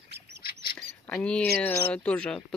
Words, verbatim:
Они тоже